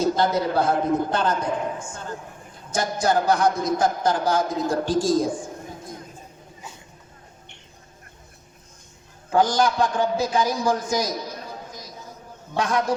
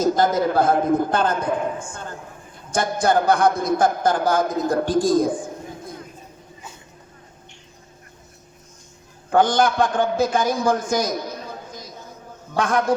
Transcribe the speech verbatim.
তাদের বাহাদুরি তারা দেখে, যার যার বাহাদুরি তার তার বাহাদুরি তো টিকেই আছে। আল্লাহ পাক রব্বে কারিম বলছে বাহাদুর